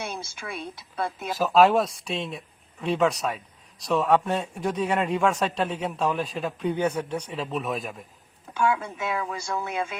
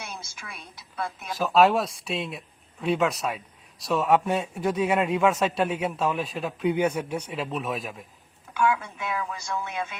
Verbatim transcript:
same street, but the so I was staying at Riverside. So আপনি যদি এখানে Riverside টা লিখেন তাহলে সেটা previous address এটা ভুল হয়ে যাবে. Apartment there was only available